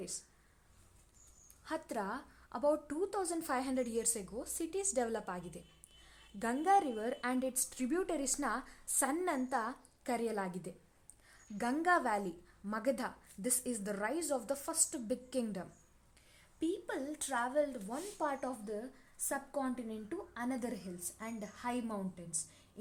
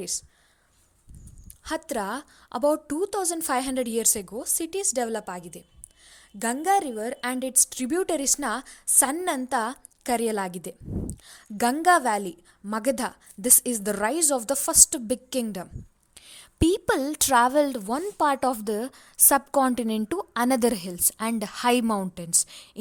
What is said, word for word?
ಹತ್ರ about two thousand five hundred years ago cities develop ಆಗಿದೆ. Ganga river and it's ಟ್ರಿಬ್ಯೂಟರೀಸ್ನ ಸನ್ ಅಂತ ಕರೆಯಲಾಗಿದೆ. Ganga valley, Magadha, this is the rise of the first big Kingdom. People traveled one part of the subcontinent to another hills and high mountains.